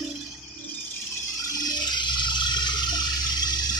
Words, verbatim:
(no speech)